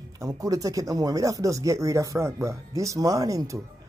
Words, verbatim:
I could take it no more. I have to just get rid of Frank, bro. This morning too.